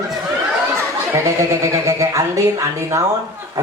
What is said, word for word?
Kek kek kek kek kek Andin, Andin naon?